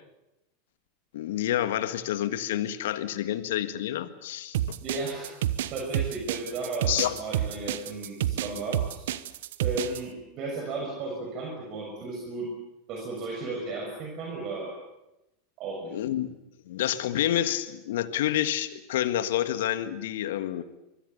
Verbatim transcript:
Ja, war das nicht der so ein bisschen nicht gerade intelligente Italiener? Ja, tatsächlich, wenn du da mal die zusammen habt. Ähm, wer ist ja dadurch mal bekannt geworden? Findest du, dass man solche Leute ernst nehmen kann oder auch nicht? Das Problem ist, natürlich können das Leute sein, die ähm,